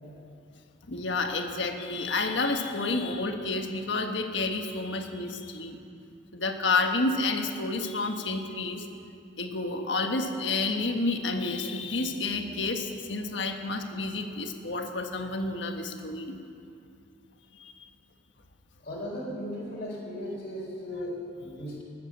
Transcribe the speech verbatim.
Yeah, exactly. I love exploring old caves because they carry so much mystery. So the carvings and stories from centuries ago always uh, leave me amazed. So these uh, caves seems like must visit spot for someone who loves story. Another beautiful experience is uh,